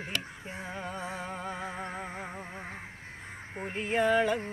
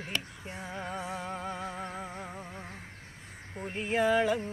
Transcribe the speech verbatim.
പുലിയാളം